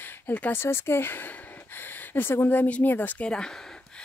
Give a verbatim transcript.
El caso es que el segundo de mis miedos, que era